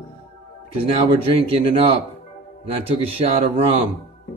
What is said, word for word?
Because now we're drinking it up. And I took a shot of rum.